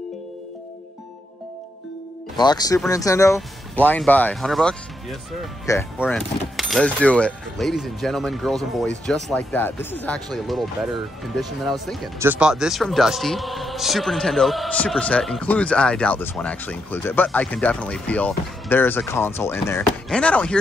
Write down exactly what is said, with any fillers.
Box Super Nintendo, blind buy, one hundred bucks? Yes, sir. Okay, we're in. Let's do it. Ladies and gentlemen, girls and boys, just like that. This is actually a little better condition than I was thinking. Just bought this from Dusty. Super Nintendo Super Set includes, I doubt this one actually includes it, but I can definitely feel there is a console in there. And I don't hear